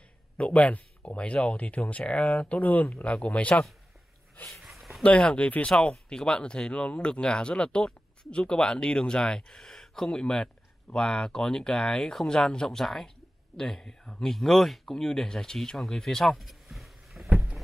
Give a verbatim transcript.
độ bền của máy dầu thì thường sẽ tốt hơn là của máy xăng. Đây hàng ghế phía sau thì các bạn thấy nó được ngả rất là tốt, giúp các bạn đi đường dài không bị mệt và có những cái không gian rộng rãi để nghỉ ngơi cũng như để giải trí cho hàng ghế phía sau.